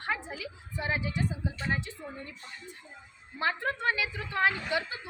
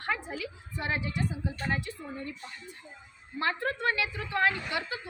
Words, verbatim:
पहाट झाली. स्वराज्याच्या संकल्पनाची सोनेरी पहाट झाली. मातृत्व, नेतृत्व आणि कर्तृत्व